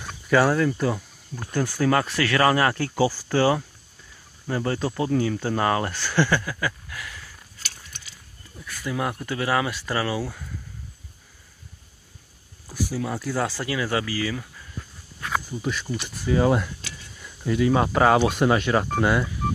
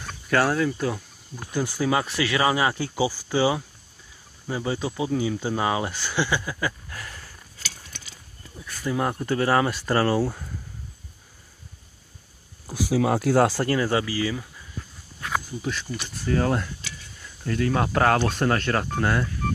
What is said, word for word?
Já nevím to, buď ten slimák sežral nějaký kov, jo, nebo je to pod ním ten nález. Tak slimáku tebe dáme stranou. Slimáky zásadně nezabijím. Jsou to škůdci, ale každý má právo se nažrat, ne?